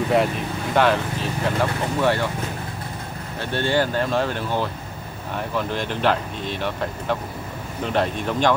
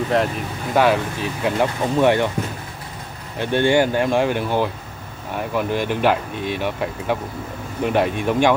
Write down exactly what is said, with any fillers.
Về thì chúng ta chỉ cần lắp ống mười thôi. Đấy, đấy là em nói về đường hồi. Đấy, còn về đường đẩy thì nó phải lắp đường đẩy thì giống nhau.